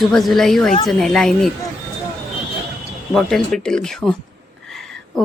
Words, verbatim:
आजूबाजूलाही व्हायचं नाही लाईनीत बॉटल पिटल घेऊन.